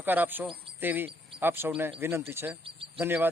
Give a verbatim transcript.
સહકાર આપશો તેવી આપ સૌને વિનંતી છે. ધન્યવાદ.